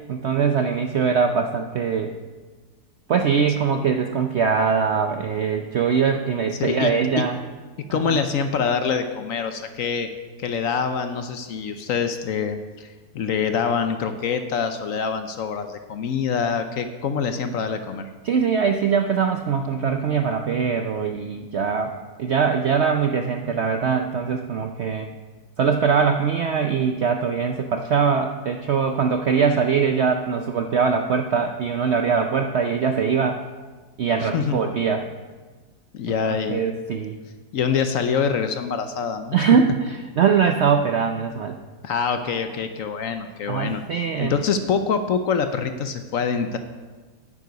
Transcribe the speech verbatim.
Entonces al inicio era bastante, pues sí, como que desconfiada. Eh, yo iba y me Sí, decía a ¿y, y, ella. y cómo le hacían para darle de comer? O sea, ¿qué, qué le daban? No sé si ustedes le, le daban croquetas o le daban sobras de comida. ¿Qué, cómo le hacían para darle de comer? Sí, sí, ahí sí ya empezamos como a comprar comida para perro y ya, ya, ya era muy decente, la verdad. Entonces como que solo esperaba la comida y ya todo bien, se parchaba. De hecho, cuando quería salir ella nos golpeaba la puerta y uno le abría la puerta y ella se iba y al ratico volvía. Ya, y, Entonces sí. y un día salió y regresó embarazada, ¿no? No, no, no, estaba operada, menos mal. Ah, ok, ok, qué bueno, qué Ah, bueno. sí. Entonces, poco a poco la perrita se fue adentrando